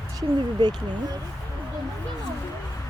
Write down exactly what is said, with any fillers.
Şimdi bir bekleyin.